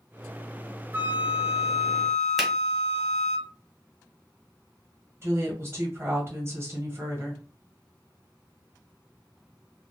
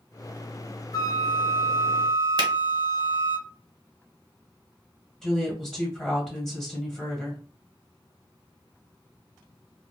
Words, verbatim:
Juliet was too proud to insist any further.